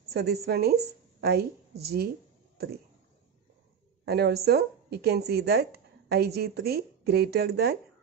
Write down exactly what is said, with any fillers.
So this one is I G three. And also we can see that I G three greater than